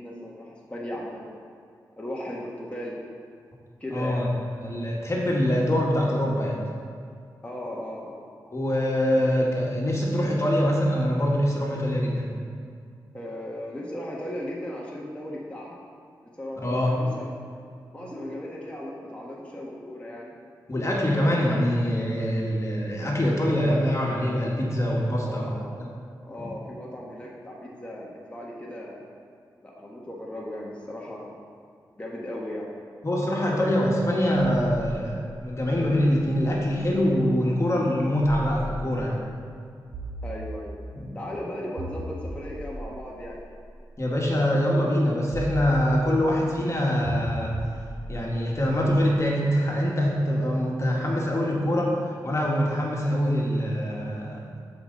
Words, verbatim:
مثلا اروح اسبانيا اعملها، اروح البرتغال كده يعني. اه، ال- تحب الدول بتاعت اوروبا يعني. اه اه. ونفسك تروح ايطاليا مثلا؟ انا برضو نفسي اروح ايطاليا جدا. آه، نفسي اروح ايطاليا جدا عشان الدوري بتاعها. نفسي اروح ايطاليا عشان اه، لسه معظم الجامعات اللي ليها علاقه متعلقه شويه بالكوره يعني. والاكل كمان يعني. ال- اكل ايطاليا لا يعلى عليه بقى، البيتزا والباستا اه والكلام ده. اه، في مطعم هناك بتاع بيتزا بيطلع لي كده، لا هموت واجربه يعني الصراحه، جامد قوي يعني. هو الصراحه ايطاليا واسبانيا مجمعين ما بين الاتنين، الاكل الحلو والكوره، المتعه بقى في الكوره يعني. ايوه ايوه. تعالى بقى نبقى نظبط سفريه كده مع بعض يعني. يا باشا يلا بينا، بس احنا كل واحد فينا يعني اهتماماته غير التاني. انت ح... انت هتبقى متحمس قوي للكوره، وانا هبقى متحمس قوي لل